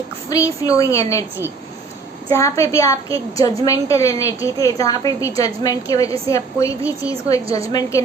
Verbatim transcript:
एक free flowing energy, जहाँ पे भी आपके एक जजमेंटल एनर्जी थे, जहाँ पे भी जजमेंट की वजह से आप कोई भी चीज़ को एक जजमेंट के